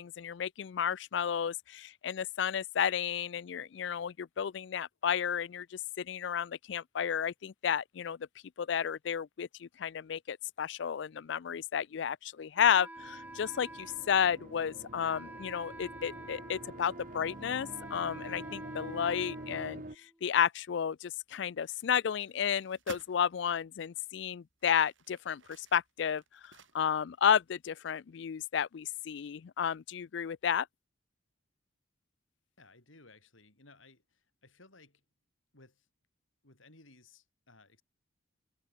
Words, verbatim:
and you're making marshmallows and the sun is setting and you're you know you're building that fire and you're just sitting around the campfire. I think that you know the people that are there with you kind of make it special, and the memories that you actually have, just like you said, was um you know it, it, it it's about the brightness, um and I think the light and the actual just kind of snuggling in with those loved ones and seeing that different perspective um, of the different views that we see. Um, do you agree with that? Yeah, I do actually. You know, I I feel like with with any of these uh,